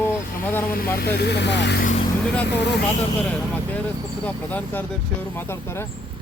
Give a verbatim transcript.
ಸಮಾಧಾನವನ್ನು ಮಾಡ್ತಾ ಇದ್ದೀವಿ. ನಮ್ಮ ಮಂಜುನಾಥ್ ಅವರು ಮಾತಾಡ್ತಾರೆ, ನಮ್ಮ ಕೆ ಆರ್ ಎಸ್ ಪಕ್ಷದ ಪ್ರಧಾನ ಕಾರ್ಯದರ್ಶಿಯವರು ಮಾತಾಡ್ತಾರೆ.